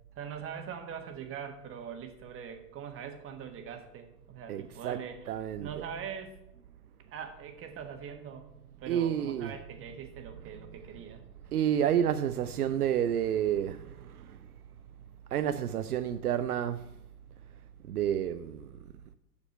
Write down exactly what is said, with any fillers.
O sea, no sabes a dónde vas a llegar, pero listo, bre, ¿cómo sabes cuándo llegaste? O sea, tipo, dale, no Exactamente. sabes ah, eh, qué estás haciendo, pero ¿cómo Y, sabes que ya hiciste lo que, lo que querías? y hay una sensación de, de- Hay una sensación interna de